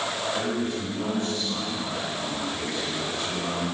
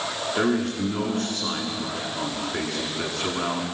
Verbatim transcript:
There is no sign on the face of that surrounding